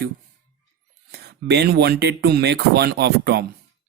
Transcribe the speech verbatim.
Ben wanted to make fun of Tom.